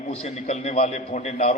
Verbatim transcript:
मुंह से निकलने वाले भोंडे नारों